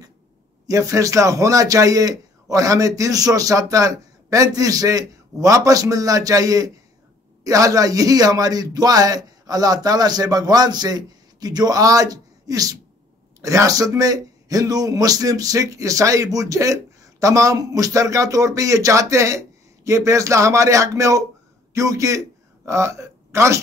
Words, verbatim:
यह फैसला होना चाहिए और हमें तीन सौ सत्तर पैंतीस से वापस मिलना चाहिए। लिहाजा यही हमारी दुआ है अल्लाह ताला से, भगवान से, कि जो आज इस रियासत में हिंदू, मुस्लिम, सिख, ईसाई, बुद्ध, जैन तमाम मुश्तरका तौर पे ये चाहते हैं कि फैसला हमारे हक में हो, क्योंकि